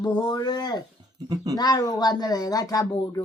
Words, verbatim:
More. Now, one of the Bodo.